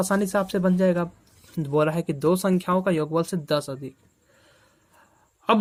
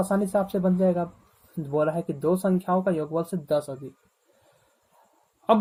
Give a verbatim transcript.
आसानी से आपसे बन जाएगा। बोला है कि दो संख्याओं का योगफल से दस अधिक। अब